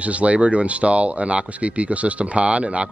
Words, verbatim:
This is labor to install an aquascape ecosystem pond and aqua